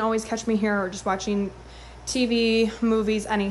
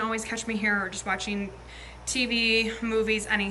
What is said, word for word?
Always catch me here or just watching T V, movies, anything.